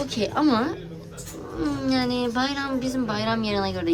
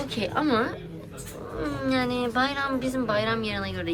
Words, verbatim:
Okey ama yani bayram bizim bayram yerine göre